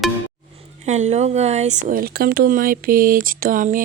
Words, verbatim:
Hello guys, welcome to my page. তো আমি